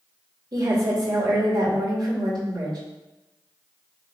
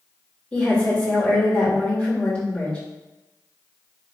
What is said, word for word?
He had set sail early that morning from London Bridge.